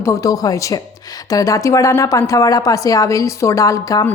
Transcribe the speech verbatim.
અનુભવતો હોય છે. ત્યારે દાંતીવાડાના પાંથાવાડા પાસે આવેલ સોડાલ ગામ